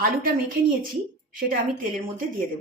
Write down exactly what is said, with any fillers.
আলুটা মেখে নিয়েছি সেটা আমি তেলের মধ্যে দিয়ে দেব।